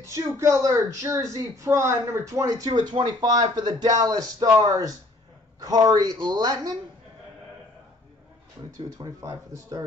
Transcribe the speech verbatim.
Two-color jersey prime, number twenty-two and twenty-five for the Dallas Stars, Kari Lehtonen. twenty-two and twenty-five for the Stars.